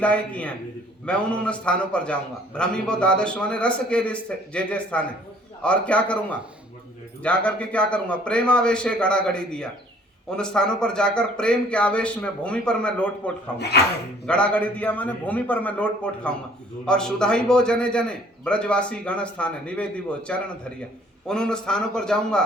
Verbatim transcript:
किए हैं, मैं उन उन स्थानों पर जाऊंगा। ब्राह्मी बहुत आदर्श माने रस के जे जे स्थान है, और क्या करूंगा, जाकर के क्या करूंगा, प्रेम आवेश गड़ा गड़ी दिया, उन स्थानों पर जाकर प्रेम के आवेश में भूमि पर मैं लोट पोट खाऊंगा। गड़ा गड़ी दिया माने भूमि पर मैं लोट पोट खाऊंगा। और शुदाई वो जने जने ब्रजवासी गण स्थान है, निवेदी वो चरण धरिया, उन उन स्थानों पर जाऊंगा